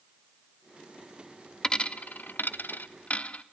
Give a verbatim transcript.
(no speech)